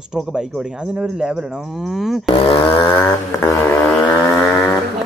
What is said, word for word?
Stroke bike ഓടിക്കണം. അതിനൊരു ലെവലാണ്.